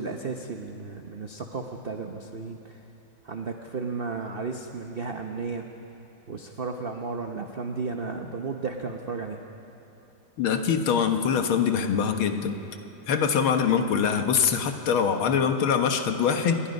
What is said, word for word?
الاساسي من من الثقافه بتاعت المصريين. عندك فيلم عريس من جهه امنيه والسفاره في العماره، الافلام دي انا بموت ضحك لما اتفرج عليها. ده اكيد طبعا، كل الافلام دي بحبها جدا. بحب افلام عادل امام كلها. بص، حتى لو عادل امام طلع مشهد واحد